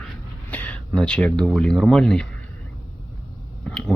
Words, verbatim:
Наче як доволі нормальний.